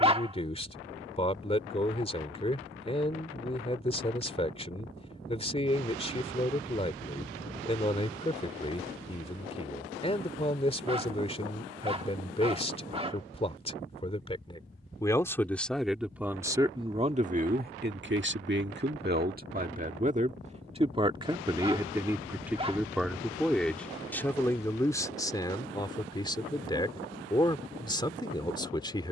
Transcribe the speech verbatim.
be reduced, Bob let go his anchor, and we had the satisfaction of seeing that she floated lightly and on a perfectly even keel. And upon this resolution had been based her plot for the picnic. We also decided upon certain rendezvous in case of being compelled by bad weather to part company at any particular part of the voyage, shoveling the loose sand off a piece of the deck, or something else which he had